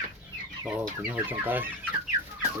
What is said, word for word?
Ồ, cũng như trong tay.